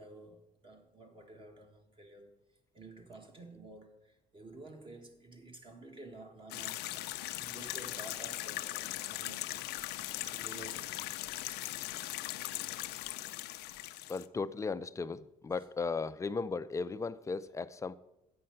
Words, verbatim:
have done what, what you have done on failure. You need to concentrate more. Everyone fails. It, it's completely not normal. It's just a part of the Well, totally understandable. But uh, remember, everyone fails at some